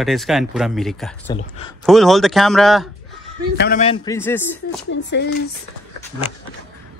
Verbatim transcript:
का एंड पूरा मिरिक का। चलो full hold the camera, cameraman princess princess